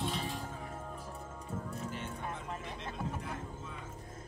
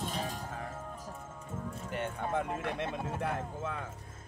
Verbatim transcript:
แต่ถามว่าลื้อได้ไหมมันลื้อได้เพราะว่า